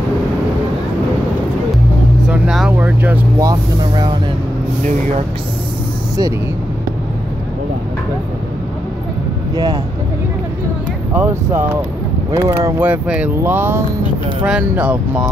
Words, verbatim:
So now we're just walking around in New York City. Hold on, let's wait for it. Yeah. Also, we were with a long friend of mine.